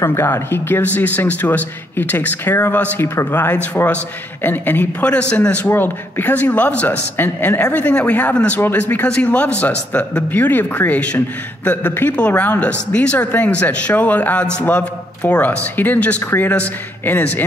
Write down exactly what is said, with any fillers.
from God. He gives these things to us. He takes care of us. He provides for us. And, and he put us in this world because he loves us. And, and everything that we have in this world is because he loves us. The, the beauty of creation, the, the people around us, these are things that show God's love for us. He didn't just create us in his image.